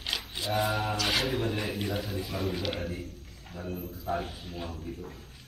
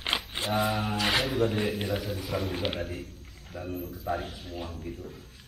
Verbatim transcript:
Ya, saya juga dirasa diserang juga tadi dan ketarik semua begitu.